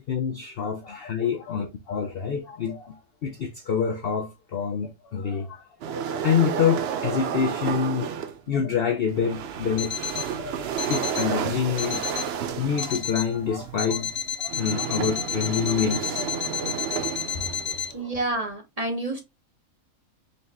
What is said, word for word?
pinch of high on all right, with, with its cover half torn away, and without hesitation, you drag a bed beneath it, allowing me to climb despite uh, our friendly mates. Yeah, and you